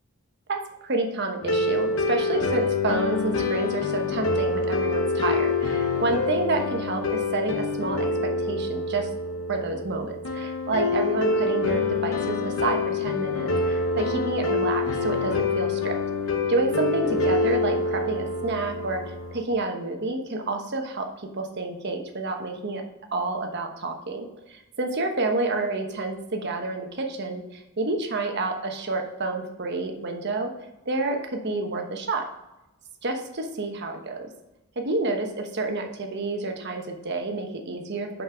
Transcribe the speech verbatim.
That's a pretty common issue, especially since phones and screens are so tempting when everyone's tired. One thing that can help is setting a small expectation just for those moments, like everyone putting their devices aside for ten minutes, but keeping it relaxed so it doesn't feel strict. Doing something together, like prepping a snack or picking out a movie, can also help people stay engaged without making it all about talking. Since your family already tends to gather in the kitchen, maybe trying out a short phone-free window there could be worth a shot, just to see how it goes. Have you noticed if certain activities or times of day make it easier for